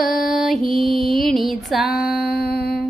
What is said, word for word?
बहिणीचा